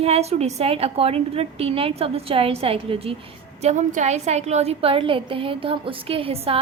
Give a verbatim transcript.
Has to decide according to the tenets of the child psychology. जब हम child psychology पढ़ लेते हैं तो हम उसके हिसाब